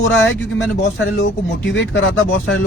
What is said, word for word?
हो रहा है क्योंकि मैंने बहुत सारे लोगों को मोटिवेट करा था, बहुत सारे